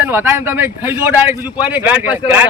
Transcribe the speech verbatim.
હતા એમ તમે ખાઈ જો ડાયરેક્ટ બીજું કોઈ નહીં ગાંઠ પાસ કરવા